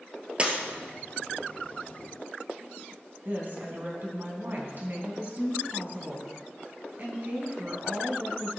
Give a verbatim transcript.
This had directed my wife to make it as soon as possible and gave her all that was